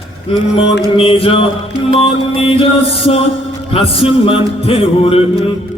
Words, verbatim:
못 잊어 못 잊었어 가슴만 태우는